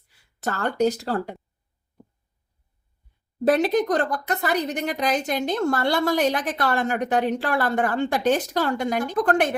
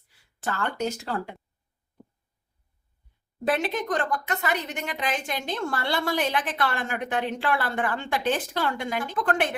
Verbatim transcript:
చాలా టేస్ట్గా ఉంటుంది. బెండకాయ కూర ఒక్కసారి ఈ విధంగా ట్రై చేయండి. మళ్ళీ మళ్ళీ ఇలాగే కావాలని అడుగుతారు ఇంట్లో వాళ్ళందరూ. అంత టేస్ట్గా ఉంటుందండి. తప్పకుండా